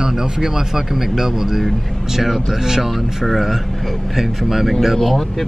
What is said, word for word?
Don't forget my fucking McDouble, dude. Shout out to Sean for uh, paying for my McDouble.